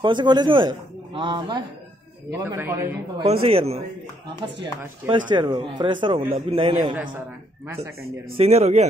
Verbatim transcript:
कौन से कॉलेज में है? हाँ मैं गवर्नमेंट कॉलेज में। कौन से ईयर में? First year. फर्स्ट ईयर में फ्रेशर हो मतलब अभी नए नए? मैं सेकंड ईयर में। सीनियर हो गया?